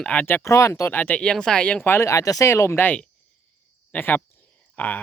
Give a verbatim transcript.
อาจจะคร่อนต้นอาจจะเอียงซ้ายเอียงขวาหรืออาจจะเซ่ลมได้นะครับอ่า